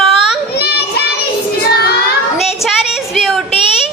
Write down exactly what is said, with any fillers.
Nature is strong. Nature is beauty.